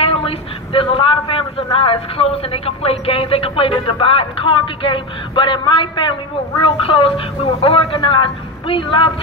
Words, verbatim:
families, there's a lot of families that are not as close, and they can play games. They can play the divide and conquer game. But in my family, we were real close. We were organized. We loved